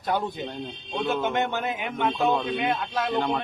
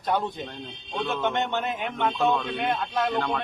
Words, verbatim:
ચાલુ છે. તમે મને એમ માનતા હો કે મેં આટલા લોકો